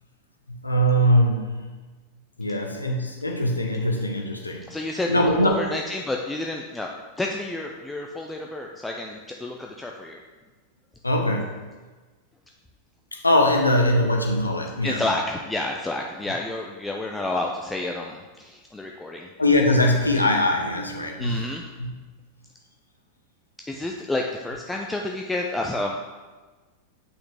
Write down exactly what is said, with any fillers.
So you said October nineteenth, but you didn't. Yeah, text me your your full date of birth so I can ch- look at the chart for you Oh, in the in the what you call it, in yeah. Slack. Yeah, in Slack. Yeah, you're. Yeah, we're not allowed to say it on on the recording. Oh, yeah, because that's P I I, that's right. Hmm. Is this like the first kind of job that you get as a